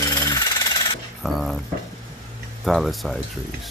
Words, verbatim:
and uh, thylacine trees.